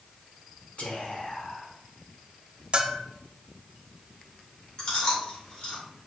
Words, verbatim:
Der